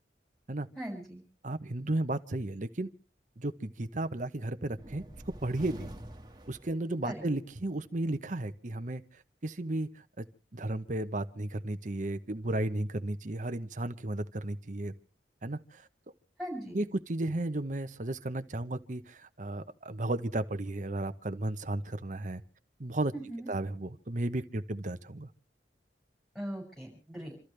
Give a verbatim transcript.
है ना? हाँ जी। आप हिंदू हैं बात सही है, लेकिन जो गी गीता आप लाके घर पे रखें, उसको पढ़िए भी। उसके अंदर जो बातें करेक्ट। लिखी हैं, उसमें ये लिखा है कि हमें किसी भी अ, धर्म पे बात नहीं करनी चाहिए, कि बुराई नहीं करनी चाहिए, हर इंसान की मदद करनी चाहिए, है ना? तो हाँ जी। ये कुछ चीज़ें हैं जो मैं सजेस्ट करना चाहूँगा कि अ, भगवद गीता पढ़िए अगर आपका मन शांत करना है। बहुत हुँ, अच्छी हुँ। किताब है वो, तो मैं ये भी एक टिप टिप देना चाहूँगा। Okay, great.